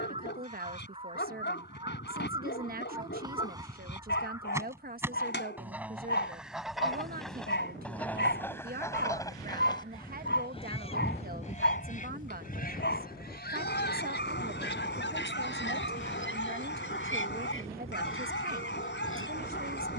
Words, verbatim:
a couple of hours before serving. Since it is a natural cheese mixture which has gone through no process or doping or preservative, we will not keep it under two days. The arm fell on the ground, and the head rolled down a little hill behind some bonbon bushes. Finding himself unlooking, the prince lost no time in running to the tree where he had left his kite. Ten trees